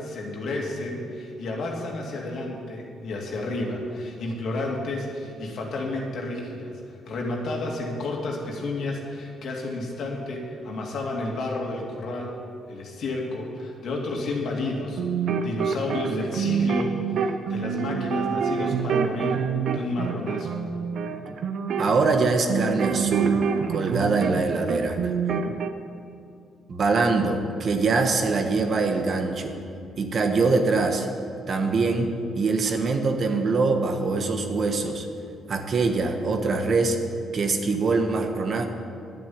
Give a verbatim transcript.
se endurecen y avanzan hacia adelante y hacia arriba, implorantes y fatalmente rígidas, rematadas en cortas pezuñas que hace un instante amasaban el barro del corral, el estiércol de otros cien balidos, dinosaurios del siglo, de las máquinas nacidos para morir de un marronazo. Ahora ya es carne azul colgada en la heladera, balando que ya se la lleva el gancho, y cayó detrás también, y el cemento tembló bajo esos huesos, aquella otra res que esquivó el marronazo